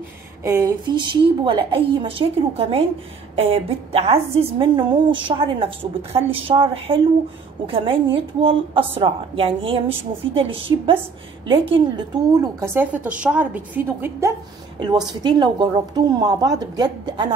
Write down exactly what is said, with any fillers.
في شيب ولا اي مشاكل، وكمان بتعزز من نمو الشعر نفسه، بتخلي الشعر حلو وكمان يطول اسرع. يعني هي مش مفيده للشيب بس، لكن لطول وكثافه الشعر بتفيده جدا. الوصفتين لو جربتوهم مع بعض بجد انا